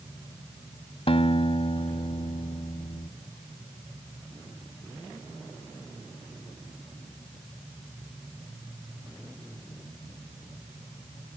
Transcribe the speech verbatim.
(no speech)